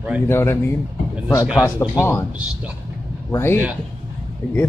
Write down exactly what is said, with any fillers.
Right. You know what I mean? And across the pond. Right? Yeah.